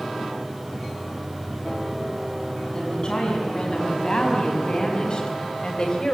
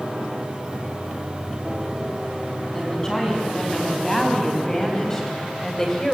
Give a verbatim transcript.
The giant ran up a valley and vanished, and the hero